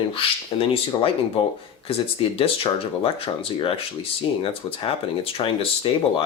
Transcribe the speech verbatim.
and, whoosh, and then you see the lightning bolt because it's the discharge of electrons that you're actually seeing. That's what's happening. It's trying to stabilize